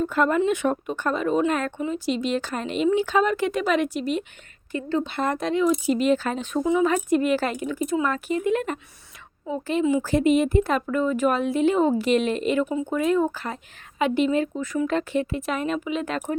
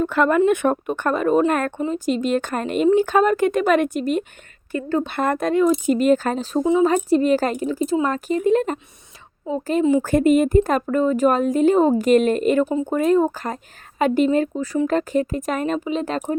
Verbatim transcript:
খাবার না শক্ত খাবার ও না এখনও চিবিয়ে খায় না। এমনি খাবার খেতে পারে চিবিয়ে, কিন্তু ভাত আরে ও চিবিয়ে খায় না। শুকনো ভাত চিবিয়ে খায়, কিন্তু কিছু মাখিয়ে দিলে না ওকে মুখে দিয়ে দিই, তারপরে ও জল দিলে ও গেলে এরকম করেই ও খায়। আর ডিমের কুসুমটা খেতে চায় না বলে দেখো